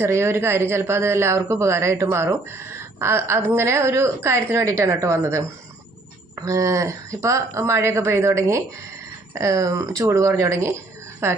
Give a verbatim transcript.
ചെറിയൊരു കാര്യം ചിലപ്പോൾ അത് എല്ലാവർക്കും ഉപകാരമായിട്ട് മാറും. അങ്ങനെ ഒരു കാര്യത്തിന് വേണ്ടിയിട്ടാണ് കേട്ടോ വന്നത്. ഇപ്പോൾ മഴയൊക്കെ പെയ്തു തുടങ്ങി, ചൂട് കുറഞ്ഞു തുടങ്ങി.